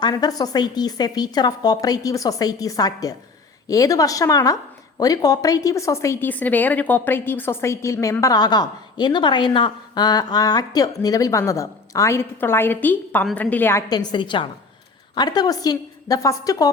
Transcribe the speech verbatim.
Another societies A feature of cooperative societies act. ഏത് വർഷമാണ് ഒരു കോപ്പറേറ്റീവ് സൊസൈറ്റീസിന് വേറൊരു കോപ്പറേറ്റീവ് സൊസൈറ്റിയിൽ മെമ്പർ ആകാം എന്ന് പറയുന്ന ആക്ട് നിലവിൽ വന്നത്? ആയിരത്തി തൊള്ളായിരത്തി പന്ത്രണ്ടിലെ ആക്ട് അനുസരിച്ചാണ്. അടുത്ത ക്വസ്റ്റ്യൻ, ദ ഫസ്റ്റ്